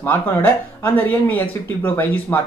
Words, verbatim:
smart போனோட அந்த Realme X fifty Pro five G smart